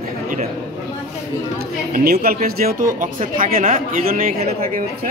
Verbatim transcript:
এটা nuclear crest যেহেতু oxide থাকে না, এই জন্য এখানে থাকে হচ্ছে